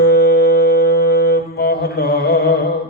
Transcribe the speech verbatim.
ਮਹਲਾ